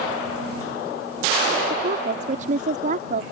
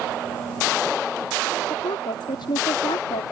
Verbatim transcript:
Okay, let's switch, Mister Francis.